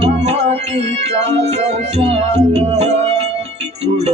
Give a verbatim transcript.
अमातीचा संसार